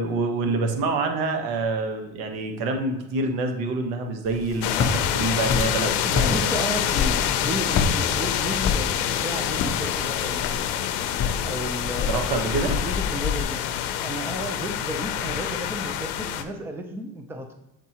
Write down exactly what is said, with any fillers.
و واللي باسمعه عنها آآ يعني كلام كتير الناس بيقولوا إنها مش زي ال بقى إن هي بلد نفسي أعرف ال ليه ليه ليه الإشاعة دي منتشرة أو أو ال جربت قبل كده؟ أنا أعرف جزء بعيد أنا دلوقتي راجل مسافر الناس قالت لي أنت هت